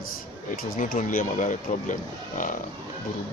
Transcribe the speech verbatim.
It was not only a Mathare problem. Uh,